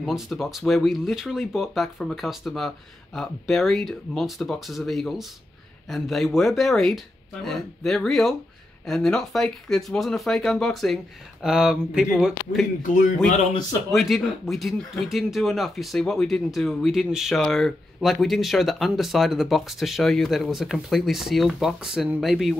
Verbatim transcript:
Monster Box, where we literally bought back from a customer uh, buried monster boxes of eagles, and they were buried. They were. And they're real, and they're not fake. It wasn't a fake unboxing. Um, people we didn't, were. We pe didn't glue we, mud on the side. We didn't. We didn't. We didn't do enough. You see, what we didn't do, we didn't show. Like we didn't show the underside of the box to show you that it was a completely sealed box, and maybe.